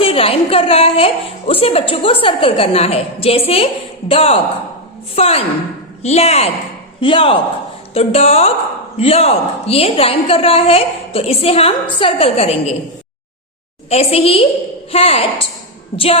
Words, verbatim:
Rhyme कर रहा है उसे बच्चों को सर्कल करना है। जैसे डॉग, फन, लैग, लॉग। तो डॉग, लॉग ये राइम कर रहा है तो इसे हम सर्कल करेंगे। ऐसे ही हैट, जग,